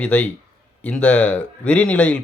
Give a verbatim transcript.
இதை இந்த விரிநிலையில்